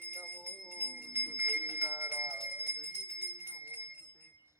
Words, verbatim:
नमोस्तुते नारायणी